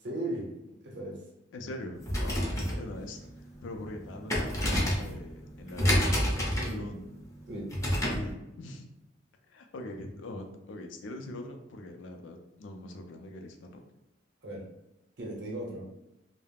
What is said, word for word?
Serie, esa es. ¿En serio? Esa es. Pero coreana. En la... Sí. Ok, oh, ok, si quieres decir otra, porque la verdad no me sorprende que eres tan rápido. A ver, ¿quieres te digo otro?